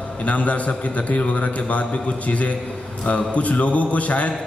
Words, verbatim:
इनामदार साहब की तकरीर वगैरह के बाद भी कुछ चीज़ें कुछ लोगों को शायद